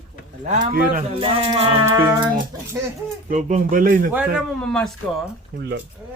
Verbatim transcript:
Salamat, salamat. Ikaw bang balay na? Wala mo mamasko? Wala.